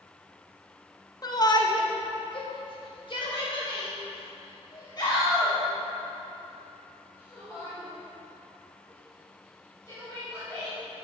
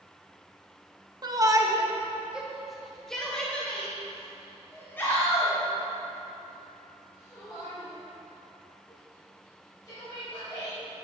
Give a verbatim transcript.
Why? Get, get away from me! No! Why? Get away from me!